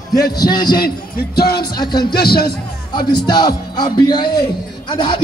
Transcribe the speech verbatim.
They're changing the terms and conditions of the staff of B R A. And how